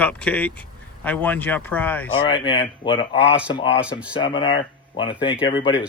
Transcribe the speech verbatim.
Cupcake, I won your prize. All right, man. What an awesome, awesome seminar. Want to thank everybody. It was